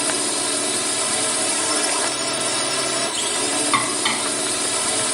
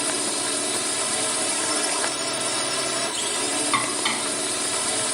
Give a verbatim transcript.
(no speech)